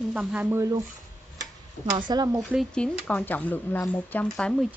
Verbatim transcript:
tầm hai mươi luôn. Ngọt sẽ là một ly chín, còn trọng lượng là một trăm tám mươi chín.